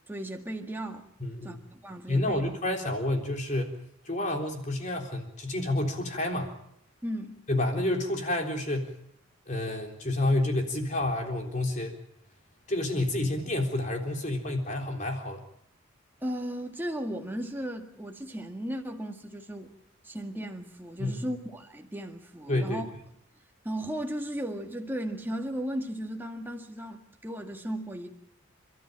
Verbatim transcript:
做一些背调，这样嗯，帮我做一诶，些背。那我就突然想问，就是就外贸公司不是应该很就经常会出差嘛，嗯，对吧？那就是出差就是，呃，就相当于这个机票啊这种东西，这个是你自己先垫付的，还是公司已经帮你买好买好了？呃，这个我们是我之前那个公司就是先垫付，就是是嗯，我来垫付，然后对对对，然后就是有就对你提到这个问题，就是当当时让给我的生活一